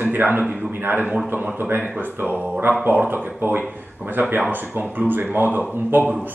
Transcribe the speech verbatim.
consentiranno di illuminare molto molto bene questo rapporto che poi, come sappiamo, si concluse in modo un po' brusco